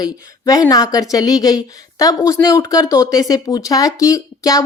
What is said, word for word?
वह नहाकर चली गई। तब उसने उठकर तोते से पूछा कि क्या